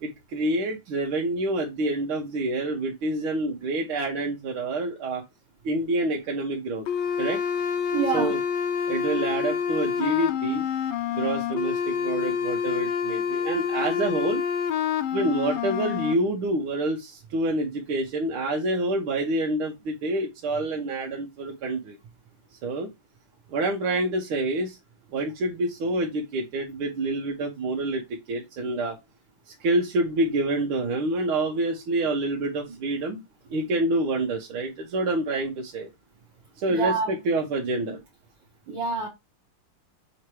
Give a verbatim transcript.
It creates revenue at the end of the year, which is a great add-on for our uh, Indian economic growth. Correct. So Yeah. it will add up to a G D P, gross domestic product, whatever it may be, and as a whole, I mean, whatever you do or else to an education as a whole, by the end of the day, it's all an add-on for a country. So, what I'm trying to say is, one should be so educated with little bit of moral etiquettes and uh, skills should be given to him, and obviously a little bit of freedom. He can do wonders, right? That's what I'm trying to say. So, Yeah. irrespective of a gender. Yeah.